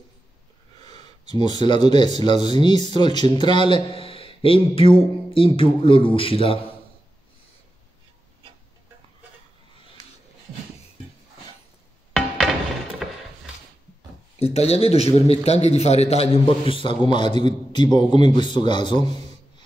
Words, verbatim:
smusso il lato destro, il lato sinistro, il centrale e in più, in più lo lucida. Il tagliavetro ci permette anche di fare tagli un po' più sagomati, tipo come in questo caso.